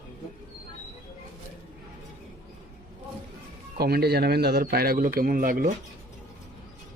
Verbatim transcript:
কমেন্টে জানাবেন দাদার পায়রাগুলো কেমন লাগলো।